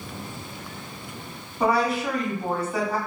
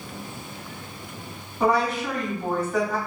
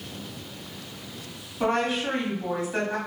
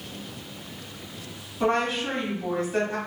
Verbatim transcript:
But I assure you, boys, that